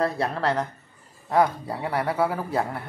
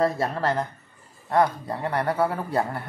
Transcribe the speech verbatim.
dặn cái này nè, à, dặn cái này nó có cái nút dặn nè.